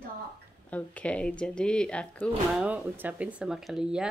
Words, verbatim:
Okay, jadi aku mau ucapin sama kalian